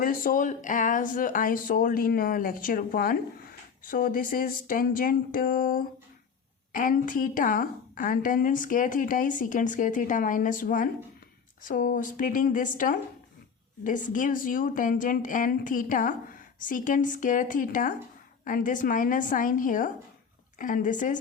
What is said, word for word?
will solve as I solved in uh, lecture one. So this is tangent uh, n theta, and tangent square theta is secant square theta minus one. So splitting this term, this gives you tangent n theta secant square theta, and this minus sign here, and this is